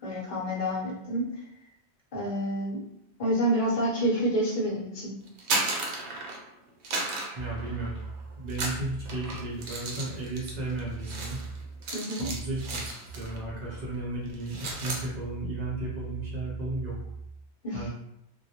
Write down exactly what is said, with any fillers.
böyle kalmaya devam ettim. Ee, o yüzden biraz daha keyifli geçti benim için. Ya bilmiyorum. Benim için hiç keyifli değildi. Ben zaten evi sevmeyen bir insanım. Çok güzel istiyorum. Arkadaşlarım yanına gideyim, etkinlik yapalım, event yapalım, bir şeyler yapalım yok. Ben